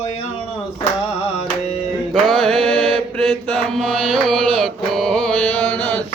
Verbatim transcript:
અણસારે કહે પ્રીતમ ઓળખો